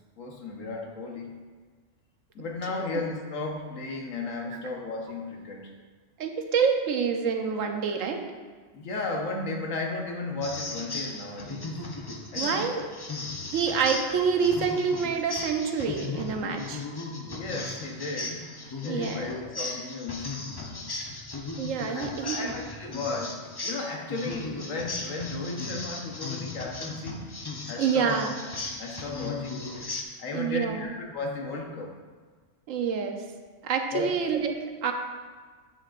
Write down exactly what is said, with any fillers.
person Virat Kohli. But now he has stopped playing and I have stopped watching cricket. Uh, He still plays in one day, right? Yeah, one day, but I don't even watch in one days nowadays. I just Why? He, I think he recently made a century in a match. yes, he did. Yeah, Yeah, I saw the news. yeah. I, He, I he actually watched. You know, actually, when when Rohit Sharma took over the captaincy, I stopped. yeah, I stopped watching cricket. I even didn't yeah. even watch the World Cup. Yes. But Actually, like